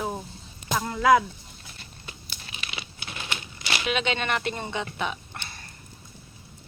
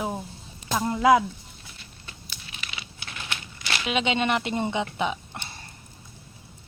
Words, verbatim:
So, tanglad. Ilagay na natin yung gata.